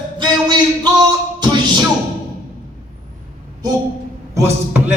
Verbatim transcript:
they will go to you who was blessed.